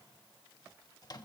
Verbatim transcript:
(no speech)